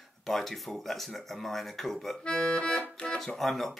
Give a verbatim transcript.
by default that's a minor chord, but so I'm not